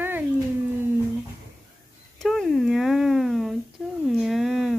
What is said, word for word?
Tuh, tuh,